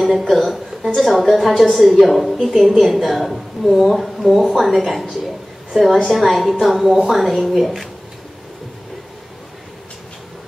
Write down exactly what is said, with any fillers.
的歌，那这首歌它就是有一点点的魔魔幻的感觉，所以我要先来一段魔幻的音乐。